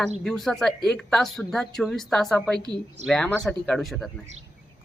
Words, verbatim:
दिवसाचा एक तास सुद्धा चोवीस तासापैकी व्यायामासाठी काढू शकत नाही।